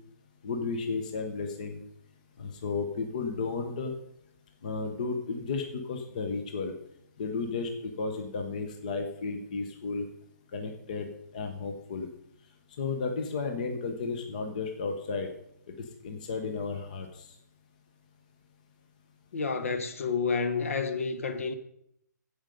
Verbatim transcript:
good wishes and blessing. Uh, so people don't uh, do it just because of the ritual. They do just because it that makes life feel peaceful, connected, and hopeful. So that is why Indian culture is not just outside; it is inside in our hearts. Yeah, that's true. And as we continue